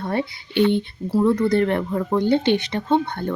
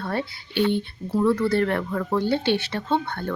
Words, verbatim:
হয় এই গুঁড়ো দুধের ব্যবহার করলে টেস্টটা খুব ভালো।